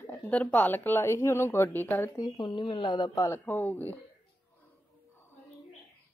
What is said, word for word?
इधर पालक लाई ही, उन्होंने गोडी करती, हुण नहीं मैनूं लगदा पालक होऊगी।